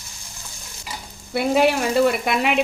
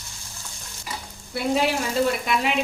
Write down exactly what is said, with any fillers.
வெங்காயம் வந்து ஒரு கண்ணாடி